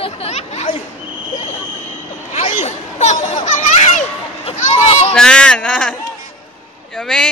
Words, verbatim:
ไอ้ไอ้นั่นนั่นอย่าไป